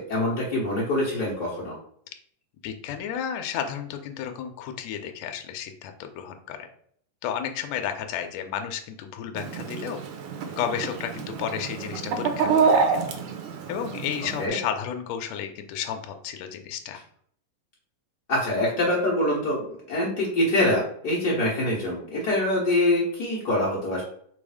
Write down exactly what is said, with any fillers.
এমনটা কি মনে করেছিলেন কখনো? বিজ্ঞানীরা সাধারণত কিন্তু এরকম খুঁটিয়ে দেখে আসলে সিদ্ধান্ত গ্রহণ করেন। তো অনেক সময় দেখা যায় যে মানুষ কিন্তু ভুল ব্যাখ্যা দিলেও গবেষকরা কিন্তু পরে সেই জিনিসটা পরীক্ষা করে দেখেন, এবং এই সব ওকে। সাধারণ কৌশলেই কিন্তু সম্ভব ছিল জিনিসটা। আচ্ছা, একটা ব্যাপার বলুন তো, অ্যান্টিকিথেরা এই যে মেকানিজম, এটা দিয়ে কি করা হতো আসলে?